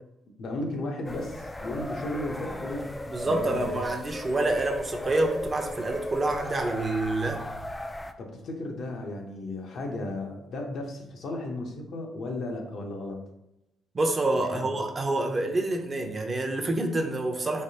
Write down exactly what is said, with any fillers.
بقى ممكن واحد بس يقوم بشغل وظيفة كلها. بالظبط، انا ما عنديش ولا آلة موسيقية، وكنت بعزف الآلات كلها عندي على ال... طب تفتكر ده يعني حاجة، ده ده في في صالح الموسيقى ولا لا ولا غلط؟ بص، هو هو يعني هو ليه الاثنين، يعني الفكرة انه في صالح